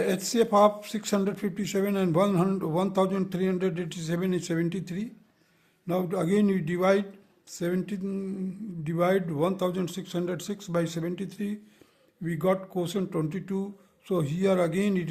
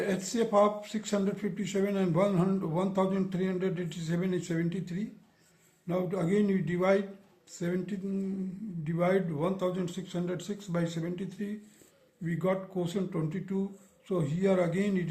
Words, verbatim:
H C F of six hundred fifty-seven and one thousand three hundred eighty-seven is seventy-three. Now again we divide seventeen, divide one thousand six hundred six by seventy-three. We got quotient twenty-two. So here again it